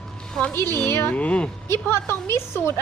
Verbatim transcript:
หอมอีหลีอีพอต้องมีสูตร